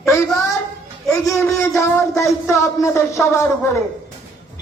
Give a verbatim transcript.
এইবার এগিয়ে নিয়ে যাওয়ার দায়িত্ব আপনাদের সবার উপরে।